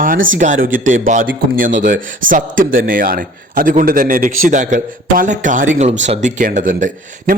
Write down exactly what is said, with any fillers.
മാനസികാരോഗ്യത്തെ ബാധിക്കും എന്നത് സത്യം തന്നെയാണ്. അതുകൊണ്ട് തന്നെ രക്ഷിതാക്കൾ പല കാര്യങ്ങളും ശ്രദ്ധിക്കേണ്ടതുണ്ട്.